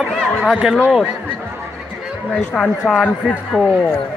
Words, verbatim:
อาเกโลสในซานฟรานซิสโก